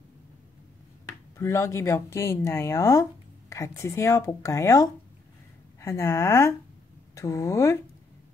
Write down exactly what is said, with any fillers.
블럭이 몇 개 있나요? 같이 세어볼까요? 하나, 둘,